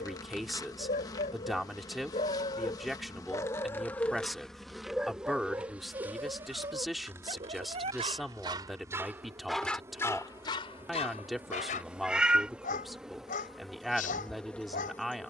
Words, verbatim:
three cases: the dominative, the objectionable, and the oppressive. A bird whose thievish disposition suggested to someone that it might be taught to talk. Ion differs from the molecule, the corpuscle, and the atom in that it is an ion.